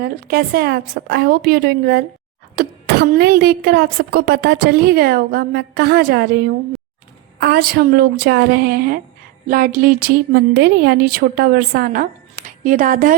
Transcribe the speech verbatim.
कैसे हैं आप सब? I hope you doing well. तो थंबनेल देखकर आप सबको पता चल ही गया होगा मैं कहाँ जा रही हूँ। आज हम लोग जा रहे हैं लाडली जी मंदिर यानी छोटा बरसाना। ये राधा